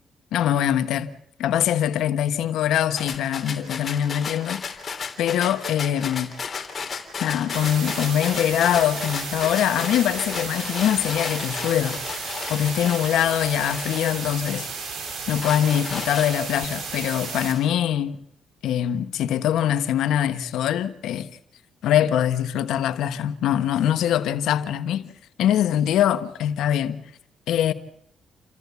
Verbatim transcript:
No me voy a meter. Capaz si hace treinta y cinco grados, sí, claramente te terminas metiendo. Pero eh, nada, con, con veinte grados como hasta ahora, a mí me parece que mal clima sería que te llueva o que esté nublado y haga frío, entonces no puedas ni disfrutar de la playa. Pero para mí, eh, si te toca una semana de sol, eh, re podés disfrutar la playa. No, no, no sé qué pensás para mí. En ese sentido, está bien. Eh,